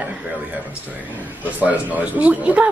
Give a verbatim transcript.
It barely happens to me. The slightest noise was. Well, you got